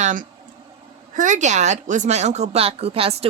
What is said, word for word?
Um, her dad was my Uncle Buck, who passed away.